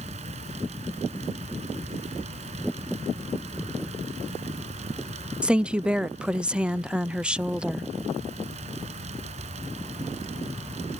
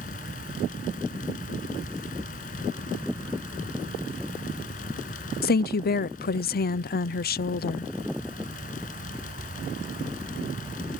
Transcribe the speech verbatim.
Saint Hubert put his hand on her shoulder.